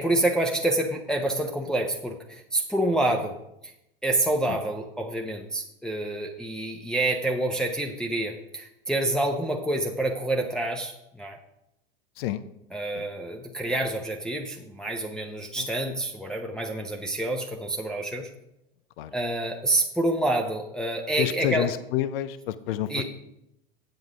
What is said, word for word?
por isso é que eu acho que isto é, sempre- é bastante complexo, porque se por um lado é saudável, obviamente, eh, e, e é até o objetivo, diria, teres alguma coisa para correr atrás, não é? Sim, Eh, de criar os objetivos, mais ou menos distantes, whatever, mais ou menos ambiciosos, cada um saberá os seus. claro. Eh, se por um lado eh, Desde é, que é sejam aquela. execuíveis, para depois não. fa-